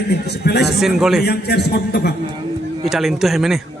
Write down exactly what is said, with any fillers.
Asin gole. Italin tuh hemene.